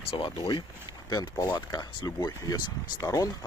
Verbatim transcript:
с водой. Тент-палатка с любой из сторон